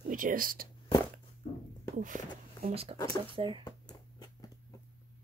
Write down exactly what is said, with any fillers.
we just, oof, almost got myself there.